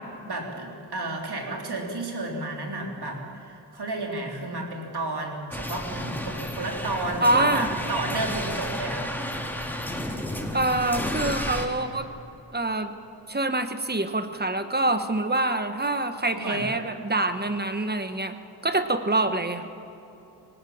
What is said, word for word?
แบบเอ่อแขกรับเชิญที่เชิญมานั้นน่ะแบบเขาเรียกยังไงคือมาเป็นตอนเฉพาะคนละตอนต่อเนื่องเอ่อคือเขาเอ่อเชิญมาสิบสี่คนค่ะแล้วก็สมมติว่าถ้าใครแพ้แบบด่านนั้นๆอะไรเงี้ยก็จะตกรอบเลย